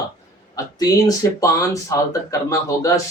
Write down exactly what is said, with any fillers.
तीन से पांच साल तक करना होगा।